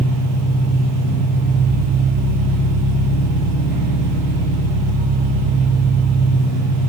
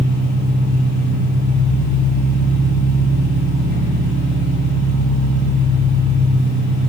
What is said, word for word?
(no speech)